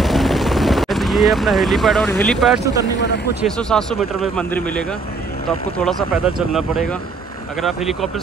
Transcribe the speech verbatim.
तो ये अपना हेलीपैड, और हेलीपैड से उतरने के बाद आपको छह सौ सात सौ मीटर में मंदिर मिलेगा, तो आपको थोड़ा सा पैदल चलना पड़ेगा। अगर आप हेलीकॉप्टर